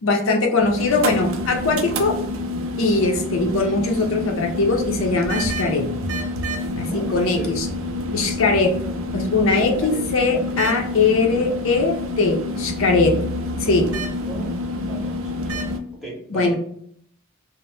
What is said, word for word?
bastante conocido, bueno, acuático y, este, y con muchos otros atractivos, y se llama Xcaret, así con X, Xcaret, pues una X, C A R E T, Xcaret, sí. Okay. Bueno.